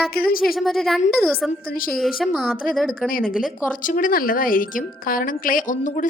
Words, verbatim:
ആക്കിയതിന് ശേഷം ഒരു രണ്ട് ദിവസത്തിന് ശേഷം മാത്രം ഇത് എടുക്കണമെങ്കിൽ കുറച്ചും കൂടി നല്ലതായിരിക്കും. കാരണം ക്ലേ ഒന്നുകൂടി